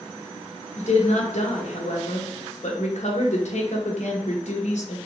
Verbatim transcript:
She did not die, however, but recovered to take up again her duties of